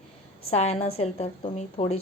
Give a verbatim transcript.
साय नसेल तर तुम्ही थोडी